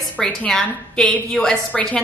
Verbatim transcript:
spray tan, gave you a spray tan